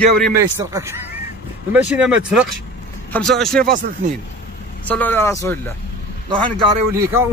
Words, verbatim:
ياوري ما يسرقك الماشينه ما تسرقش. خمسة وعشرين فاصلة اثنين صلوا على رسول الله. نروحو نكاريو لهيكا.